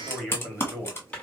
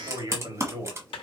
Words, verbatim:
before you open the door.